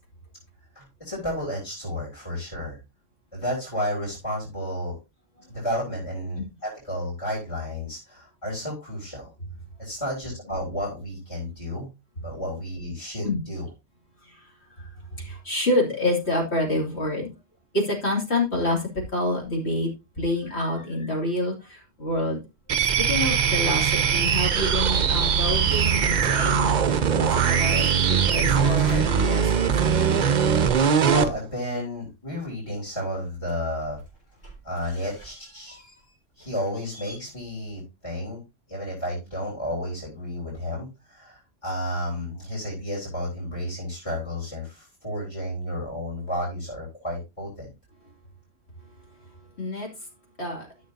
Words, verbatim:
It's a double edged sword for sure. That's why responsible development and ethical guidelines are so crucial. It's not just about what we can do, but what we should do. Should is the operative word. It's a constant philosophical debate playing out in the real world. Speaking of philosophy, have you been uh, delving into any particular thinkers or philosophies lately? Well, I've been rereading some of the uh, Nietzsche. He always makes me think, even if I don't always agree with him. Um, his ideas about embracing struggles and forging your own values are quite potent. Next, uh,